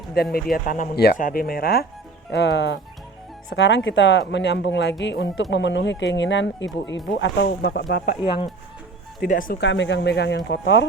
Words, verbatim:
dan media tanam untuk ya. cabai merah. Uh, sekarang kita menyambung lagi untuk memenuhi keinginan ibu-ibu atau bapak-bapak yang tidak suka megang-megang yang kotor.